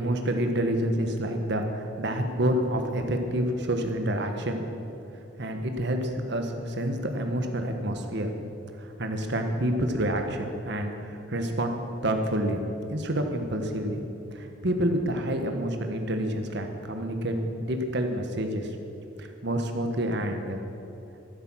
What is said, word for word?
Emotional intelligence is like the backbone of effective social interaction, and it helps us sense the emotional atmosphere, understand people's reaction, and respond thoughtfully instead of impulsively. People with a high emotional intelligence can communicate difficult messages more smoothly and